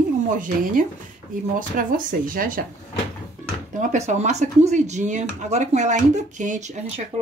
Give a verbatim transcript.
homogênea e mostro pra vocês já já. Então, ó, pessoal, massa cozidinha. Agora com ela ainda quente, a gente vai colocar